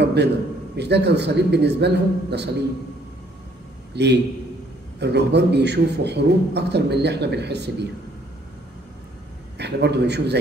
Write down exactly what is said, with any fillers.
ربنا مش ده كان صليب بالنسبة لهم؟ ده صليب. ليه؟ الرهبان بيشوفوا حروب أكتر من اللي احنا بنحس بيها. احنا برضو بنشوف زي